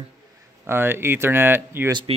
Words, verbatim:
uh, Ethernet, U S B